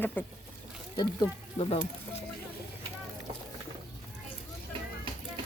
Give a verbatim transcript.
Kapit. Dito, babaw.